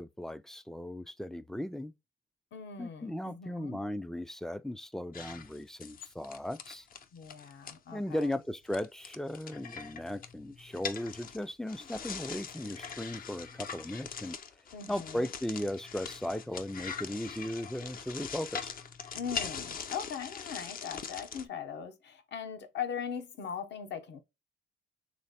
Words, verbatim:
of like slow, steady breathing that can Mm, help your mhm. mind reset and slow down racing thoughts. Yeah, And getting okay. up to stretch uh, your neck and shoulders, or just you know stepping away from your screen for a couple of minutes can help Mhm. break the uh, stress cycle and make it easier to, to refocus. Mm, okay, alright, gotcha, I can try those. And are there any small things I can